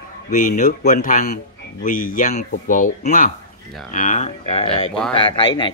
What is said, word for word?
vì nước quên thân, vì dân phục vụ, đúng không? Dạ. Đó, đó, chúng ta thấy này,